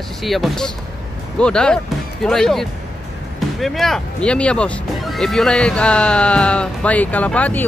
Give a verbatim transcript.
Sisi ya bos. Good ah. If you like it. Mia Mia. Mia Mia bos. If you like uh, buy kalapati